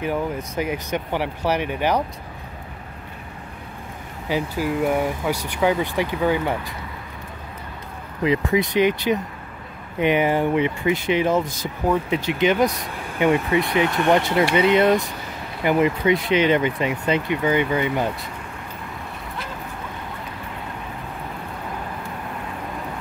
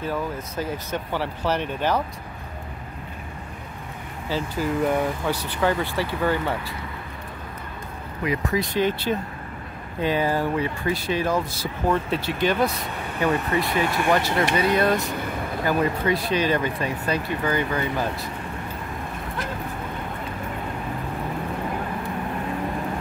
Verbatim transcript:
you know, it's except when I'm planning it out. And to uh, our subscribers, thank you very much. We appreciate you, and we appreciate all the support that you give us, and we appreciate you watching our videos, and we appreciate everything. Thank you very, very much.